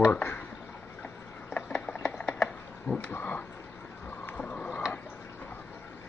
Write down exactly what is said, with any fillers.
work.